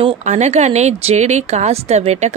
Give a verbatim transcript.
అనగానే జేడీ కాస్త వెటక